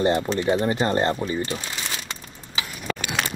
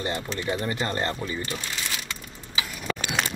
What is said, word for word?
le a poli, casa metà le a poli vito.